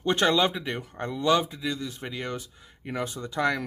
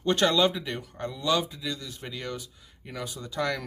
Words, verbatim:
which I love to do. I love to do these videos, you know, so the time